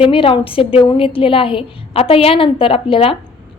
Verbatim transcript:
ते मी round shape देऊन घेतलेला आहे। आता यानंतर आपल्याला